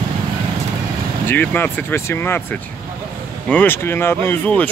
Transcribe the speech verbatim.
девятнадцать восемнадцать. Мы вышли на одну из улочек.